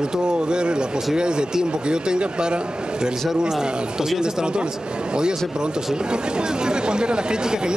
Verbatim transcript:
Sobre todo ver las posibilidades de tiempo que yo tenga para realizar una actuación de esta naturaleza. Podría ser pronto, sí. ¿Por qué puede usted responder a la crítica que